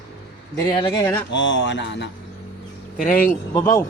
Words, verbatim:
Diri halagay ana. Oh, ana ana. Kiring babaw.